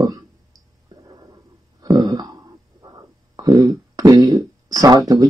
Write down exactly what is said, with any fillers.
呃，佢佢撒嘅